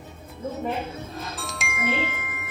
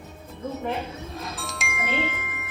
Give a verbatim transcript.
ลูกเล็ก